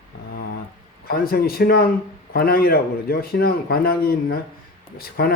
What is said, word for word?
어, 관성이 신왕 관왕이라고 그러죠. 신왕 관왕이 있나? 관왕